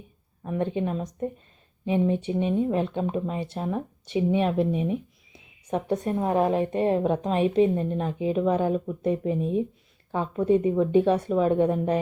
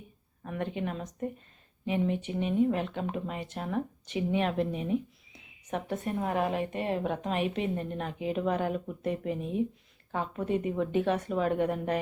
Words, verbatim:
అందరికీ నమస్తే. నేను మీ చిన్నిని. వెల్కమ్ టు మై ఛానల్ చిన్ని అవినేని. సప్తశని వారాలు అయితే వ్రతం అయిపోయిందండి. నాకు ఏడు వారాలు పూర్తయిపోయినాయి. కాకపోతే ఇది వడ్డీ కాసులు వాడు కదండి,